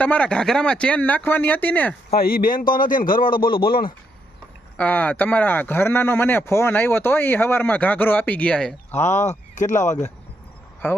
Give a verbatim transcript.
તમારા ઘાઘરામાં ચેન નાખવાની હતી ને? હા ઈ બેન તો નથી ને ઘરવાળો. બોલો બોલો ને. હા તમારા ઘરનાનો મને ફોન આવ્યો તો, એ સવારમાં ઘાઘરો આપી ગયા છે. હા કેટલા વાગે?